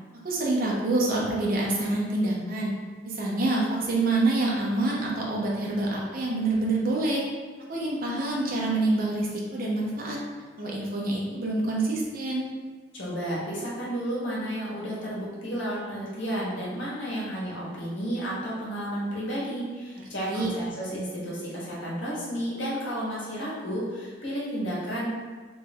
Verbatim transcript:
Aku sering ragu soal perbedaan saran tindakan. Misalnya, vaksin mana yang aman atau obat herbal apa yang benar-benar boleh. Aku ingin paham cara menimbang risiko dan manfaat kalau infonya itu belum konsisten. Coba pisahkan dulu mana yang udah terbukti lewat penelitian dan mana yang hanya opini atau pengalaman pribadi. Cari Ngerti? konsensus institusi kesehatan resmi dan kalau masih ragu, pilih tindakan